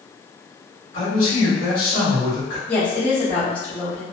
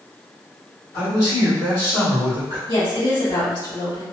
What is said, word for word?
I was here last summer with a c- Yes, it is about Mister Logan.